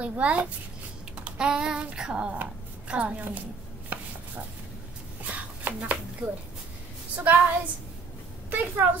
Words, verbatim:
Red and car. Car. Not good. So guys, thank you for all the